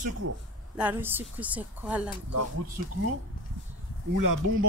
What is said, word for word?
Secours. La route secours, c'est quoi là? La route secours ou la bombe